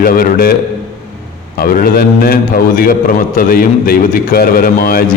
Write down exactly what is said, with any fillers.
അവരുടെ അവരുടെ തന്നെ ഭൗതിക പ്രമത്തതയും ദൈവധിക്കാരപരമായ